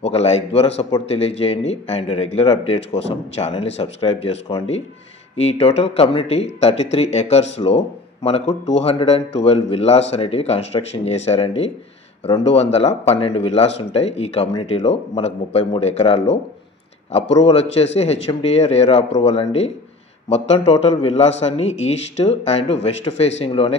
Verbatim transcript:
ఒక లైక్ ద్వారా సపోర్ట్ తెలియజేయండి అండ్ రెగ్యులర్ అప్డేట్స్ కోసం ఛానల్ని సబ్స్క్రైబ్ చేసుకోండి. ఈ టోటల్ కమ్యూనిటీ థర్టీ త్రీ ఎకర్స్లో మనకు two hundred and twelve villas అనేటివి కన్స్ట్రక్షన్ చేశారండి. రెండు వందల పన్నెండు విల్లాస్ ఉంటాయి ఈ కమ్యూనిటీలో మనకు ముప్పై మూడు ఎకరాల్లో. అప్రూవల్ వచ్చేసి హెచ్ఎండిఏ రేరా అప్రూవల్ అండి. మొత్తం టోటల్ విల్లాస్ అన్నీ ఈస్ట్ అండ్ వెస్ట్ ఫేసింగ్లోనే